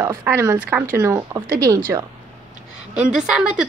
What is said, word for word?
of animals come to know of the danger. In December two